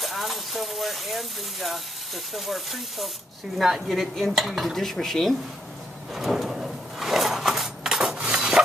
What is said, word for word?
on the silverware and the, uh, the silverware pre-soaked to not get it into the dish machine.